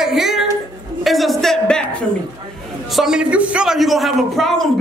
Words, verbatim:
Here is a step back for me. So I mean, if you feel like you're gonna have a problem,